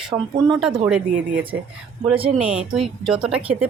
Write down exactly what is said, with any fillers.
সম্পূর্ণটা ধরে দিয়ে দিয়েছে, বলেছে নে তুই যতটা খেতে